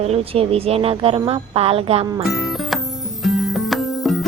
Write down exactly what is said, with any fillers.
આવેલું છે વિજયનગરમાં પાલ ગામમાં।